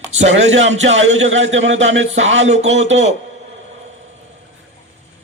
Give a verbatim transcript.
सगळे जे आमचे आयोजक आहेत ते म्हणत आम्ही सहा लोक होतो,